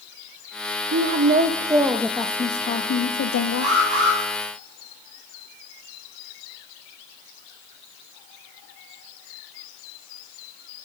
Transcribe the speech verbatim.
You have no quarrel with us, Miss Barton, said Della.